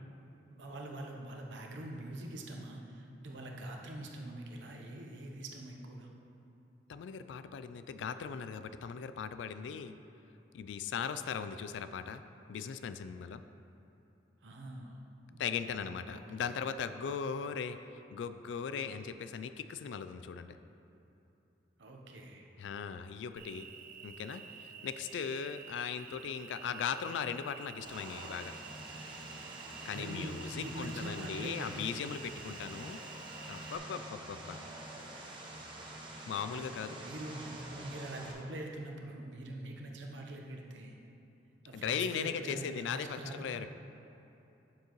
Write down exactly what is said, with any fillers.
వాళ్ళ వాళ్ళ వాళ్ళ బ్యాక్‌గ్రౌండ్ మ్యూజిక్ ఇష్టమా? అంటే వాళ్ళ గాత్రం ఇష్టమా? మీకెలా ఏ ఏది ఇష్టం ఎక్కువగా? తమన్ గారు పాట పాడిందయితే గాత్రం అన్నారు గాబట్టి, తమన్ గారు పాట పాడింది ఇది 'సారోస్తారా' ఉంది చూసారా పాట? 'బిజినెస్ మ్యాన్' సినిమాలో. ఆ! తెగింటాననమాట. దాని తర్వాత 'గోరే గొగ్గోరే' అని చెప్పేసని 'కిక్' సినిమాలో ఉంది చూడండి. ఓకే. ఆ! ఇయ్యొకటి ఓకేనా. నెక్స్ట్ ఆయనతోటి ఇంకా ఆ గాత్రంలో ఆ రెండు పాటలు నాకిష్టమైనయి బాగా. కానీ మ్యూజిక్ ఉంటదండి. ఆ బీజీఎంలు పెట్టుకుంటాను. అబ్బబ్బబ్బబ్బబ్బా! మామూలుగా కాదు. మీరు మీరలా గ్రూప్‌లో ఎళ్తున్నప్పుడు మీరు మీకు నచ్చిన పాటలే పెడితే డ్రైవింగ్ నేనేగా చేసేది. నాదే ఫస్ట్ ప్రయారిటీ.